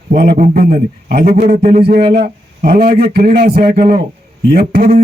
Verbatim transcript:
వాళ్ళకు ఉంటుందని అది కూడా తెలియజేయాలా. అలాగే క్రీడా శాఖలో ఎప్పుడు